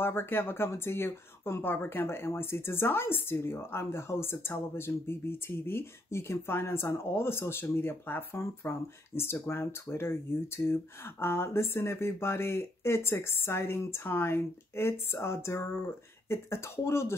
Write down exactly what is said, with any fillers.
Barbara Kemba coming to you from Barbara Kemba N Y C Design Studio. I'm the host of Television B B T V. You can find us on all the social media platforms from Instagram, Twitter, YouTube. Uh, listen, everybody, it's exciting time. It's a, it, a total